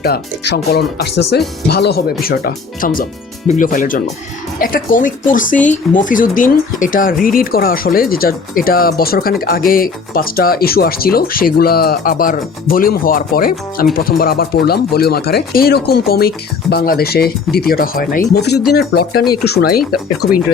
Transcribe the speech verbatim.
একটা সংকলন আসতেছে, ভালো হবে বিষয়টা, থামস আপ বিবলিওফাইলের জন্য। একটা কমিক পড়ছি মফিজউদ্দিন, এটা রিডিড করা আসলে, যেটা এটা বছরখানেক আগে পাঁচটা ইস্যু আসছিল, সেগুলা আবার ভলিউম হওয়ার পরে আমি প্রথমবার আবার পড়লাম ভলিউম আকারে। এইরকম কমিক বাংলাদেশে দ্বিতীয়টা হয় নাই। মফিজউদ্দিনের প্লটটা নিয়ে একটু শোনাই, খুব ইন্টারেস্টিং।